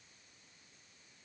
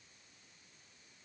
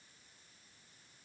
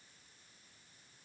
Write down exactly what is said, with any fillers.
(no speech)